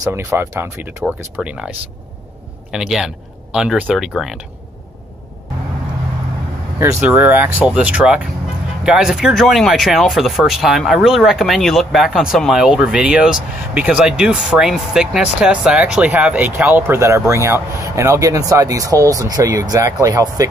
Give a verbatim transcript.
seventy-five pound-feet of torque is pretty nice. And again, under thirty grand. Here's the rear axle of this truck. Guys, if you're joining my channel for the first time, I really recommend you look back on some of my older videos because I do frame thickness tests. I actually have a caliper that I bring out, and I'll get inside these holes and show you exactly how thick